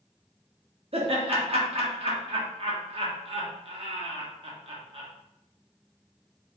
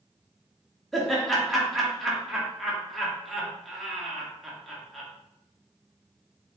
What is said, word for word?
(no speech)